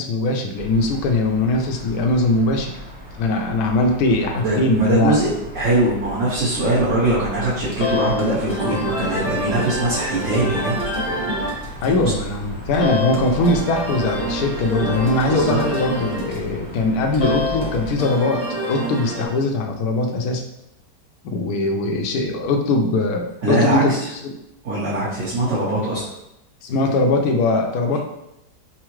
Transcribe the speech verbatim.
مباشر، لان سوق كان هيبقى منافس لامازون مباشر. انا انا عملت حاجتين. ما ده جزء حلو، ما هو نفس السؤال، الراجل لو كان اخد شركته وراح بدا في الكويت ما كان هيبقى بينافس ناس حيتاني هناك. ايوه فعلا، هو كان المفروض يستحوذ على الشركه اللي هو انا عايز اوضح لك كان قبل اطلب كان في طلبات، اطلب استحوذت على طلبات اساسا، وشيء اطلب لا العكس ولا العكس، اسمها طلبات اصلا. اسمها طلبات، يبقى طلبات